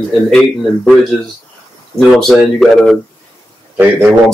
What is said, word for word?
and Ayton and Bridges. You know what I'm saying? You gotta. They they won't